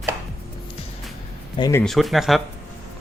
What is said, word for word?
ในหนึ่งชุดนะครับ